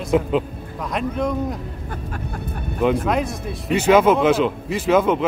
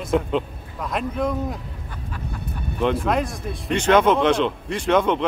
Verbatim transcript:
Also, Behandlung, ich weiß es nicht. Wie Schwerverbrecher. Wie Schwerverbrecher.